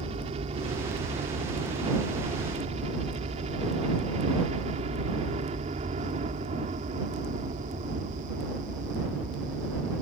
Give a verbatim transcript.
(no speech)